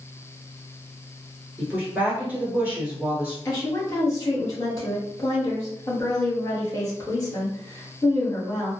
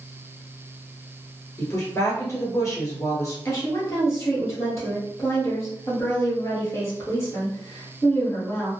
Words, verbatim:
He pushed back into the bushes while the... As she went down the street which led to it, Blinders, a burly, ruddy-faced policeman, who knew her well,